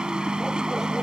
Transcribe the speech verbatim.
(no speech)